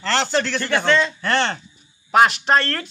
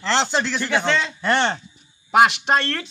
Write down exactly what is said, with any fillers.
আচ্ছা ঠিক আছে ঠিক আছে হ্যাঁ পাঁচটা ইট